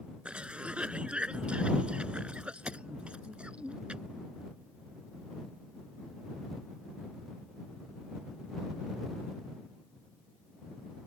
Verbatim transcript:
(no speech)